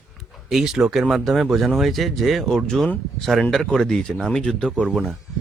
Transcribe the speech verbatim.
এই শ্লোকের মাধ্যমে বোঝানো হয়েছে যে অর্জুন সারেন্ডার করে দিয়েছেন, আমি যুদ্ধ করব না।